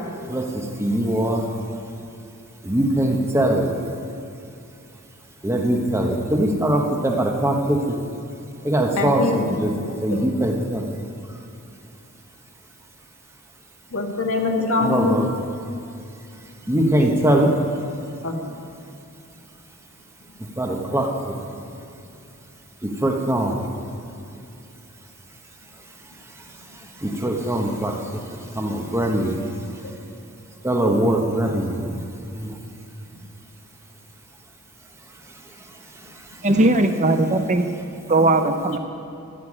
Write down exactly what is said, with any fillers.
Das ist your, you can't tell it. Let me tell it. Can we start off with that by the clock picture? They got a song that just say you can't tell it. What's the name of the song? I don't know. You can't tell it. Huh? It's by the clock picture. Detroit song. Detroit song, the clock picture. I'm a Grammy. Stella Award Grammy. And here, anybody, I think go out and come